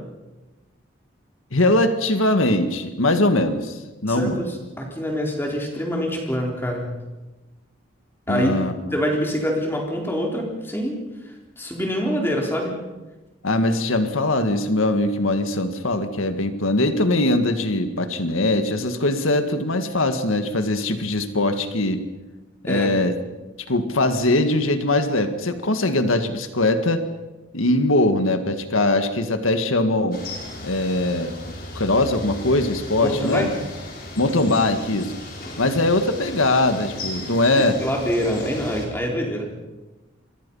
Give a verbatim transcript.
Relativamente, mais ou menos. Não muito. Santos, aqui na minha cidade é extremamente plano, cara. Aí Ah, você vai de bicicleta de uma ponta a outra sem subir nenhuma ladeira, sabe? ah, mas você já me falaram isso. Meu amigo que mora em Santos fala que é bem plano. Ele também anda de patinete, essas coisas é tudo mais fácil, né? De fazer esse tipo de esporte que É, é, tipo, fazer de um jeito mais leve. Você consegue andar de bicicleta e em morro, né? Praticar, acho que eles até chamam é, cross, alguma coisa, esporte, mountain né? bike, Mountain bike, isso. Mas é outra pegada, tipo, não é. ladeira, aí não, aí aí é doideira.